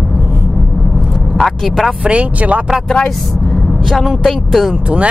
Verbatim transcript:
aqui pra frente, lá pra trás já não tem tanto, né?